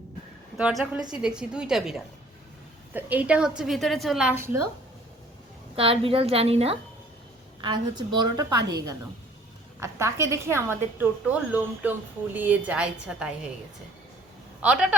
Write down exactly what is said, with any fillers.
দরজা খুলেছি, দেখছি দুইটা বিড়াল। তো এইটা হচ্ছে ভিতরে চলে আসলো, কার বিড়াল জানি না, আর হচ্ছে বড়টা পালিয়ে গেল। আর তাকে দেখে আমাদের টোটো লোম টোম ফুলিয়ে যা ইচ্ছা তাই হয়ে গেছে। অটোটা